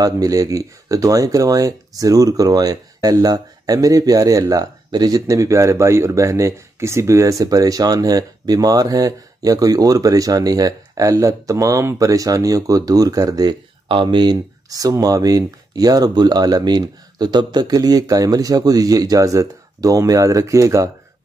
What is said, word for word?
मिलेगी। तो दुआएं करवाएं, ज़रूर करवाएं। अल्लाह, ऐ मेरे प्यारे अल्लाह, मेरे जितने भी प्यारे भाई और बहनें किसी भी वजह से परेशान हैं, बीमार हैं या कोई और परेशानी है, अल्लाह तमाम परेशानियों को दूर कर दे। आमीन सुम आमीन या रब्बुल आलमीन। तो तब तक के लिए कायम अली शाह को दीजिए इजाज़त। दुआओं में याद रखिएगा।